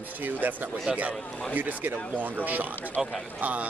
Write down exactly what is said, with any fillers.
To you, that's not what you that's get. What you just get a longer shot. Okay. Um,